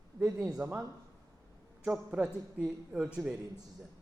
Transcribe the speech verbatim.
dediğin zaman çok pratik bir ölçü vereyim size.